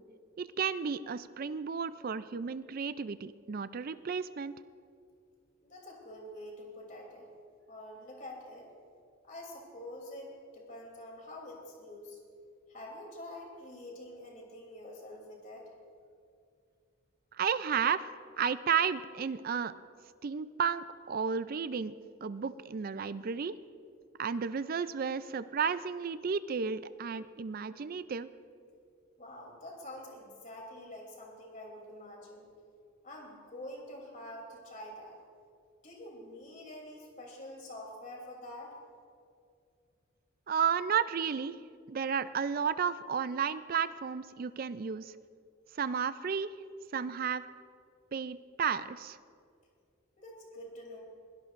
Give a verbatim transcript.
It can be a springboard for human creativity, not a replacement. That's a good way to put at it, or look at it. I suppose it depends on how it's used. Have you tried creating anything yourself with it? I have. I typed in a steampunk while reading a book in the library, and the results were surprisingly detailed and imaginative. Wow, that sounds exactly like something I would imagine. I'm going to have to try that. Do you need any special software for that? Uh, not really. There are a lot of online platforms you can use. Some are free, some have paid tiers. That's good to know.